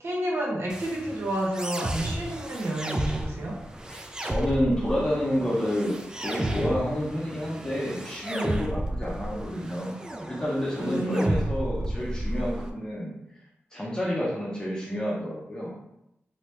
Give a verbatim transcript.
K님은 액티비티 좋아하세요? 아니면 쉬는 여행 좋으세요? 저는 돌아다니는 거를 되게 좋아하는 편이긴 한데 쉬는 것도 나쁘지 않아 하거든요. 일단 근데 저는 여행에서 제일 중요한 거는 잠자리가 저는 제일 중요하더라고요.